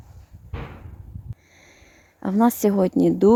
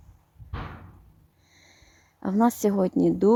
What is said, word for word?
А в нас сьогодні дуже